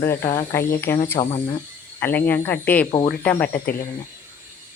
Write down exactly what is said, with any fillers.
കേട്ടോ, കൈയൊക്കെ അങ്ങ് ചുമന്ന്, അല്ലെങ്കിൽ അങ്ങ് കട്ടിയായിപ്പോൾ ഉരുട്ടാൻ പറ്റത്തില്ല പിന്നെ.